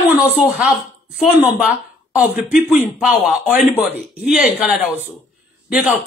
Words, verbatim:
one also have phone number of the people in power or anybody here in Canada also. They can